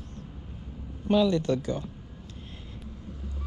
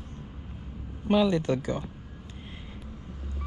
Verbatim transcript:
My little girl.